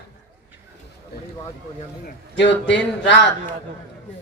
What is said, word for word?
जो दिन रात